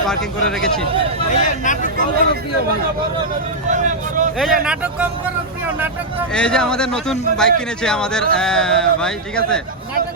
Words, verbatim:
Parking করে রেখেছি। এই যে নাটক কম করো প্রিয় ভাই, এই যে নাটক কম করো প্রিয়, নাটক কম। এই যে আমাদের নতুন বাইক কিনেছে আমাদের ভাই, ঠিক আছে।